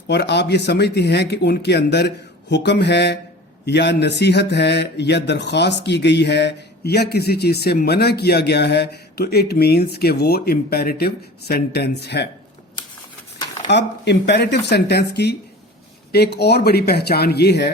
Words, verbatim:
और आप ये समझते हैं कि उनके अंदर हुक्म है या नसीहत है या दरख्वास्त की गई है या किसी चीज से मना किया गया है, तो इट मीन्स कि वो इंपेरेटिव सेंटेंस है। अब इंपेरेटिव सेंटेंस की एक और बड़ी पहचान ये है